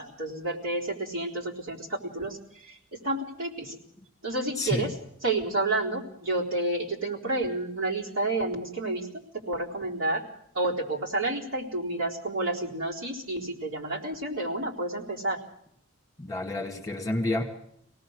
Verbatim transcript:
Entonces verte setecientos, ochocientos capítulos está un poquito difícil. Entonces si sí. quieres, seguimos hablando. Yo, te, yo tengo por ahí una lista de animes que me he visto, te puedo recomendar, o te puedo pasar la lista y tú miras como la hipnosis y si te llama la atención de una, puedes empezar. Dale, dale, si quieres envía.